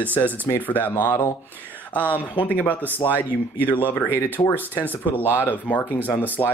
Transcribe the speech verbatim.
It says it's made for that model. Um, one thing about the slide, you either love it or hate it. Taurus tends to put a lot of markings on the slide.